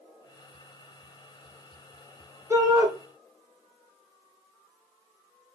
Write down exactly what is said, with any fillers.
(no speech)